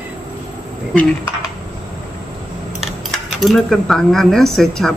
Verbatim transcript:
Gunakan tangan ya, saya cabut